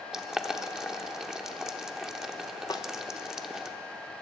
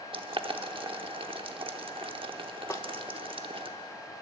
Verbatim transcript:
(no speech)